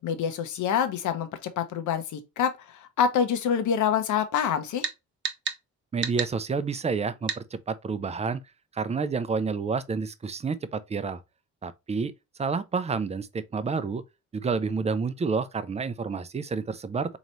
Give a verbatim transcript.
Media sosial bisa mempercepat perubahan sikap atau justru lebih rawan salah paham sih? Media sosial bisa ya mempercepat perubahan karena jangkauannya luas dan diskusinya cepat viral. Tapi salah paham dan stigma baru juga lebih mudah muncul loh karena informasi sering tersebar